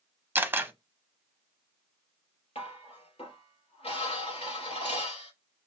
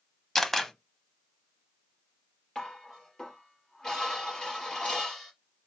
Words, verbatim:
(no speech)